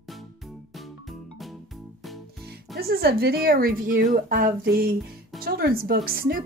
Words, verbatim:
This is a video review of the children's book Snoopy.